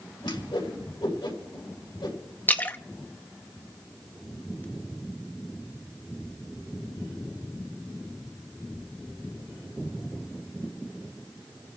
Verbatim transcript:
(no speech)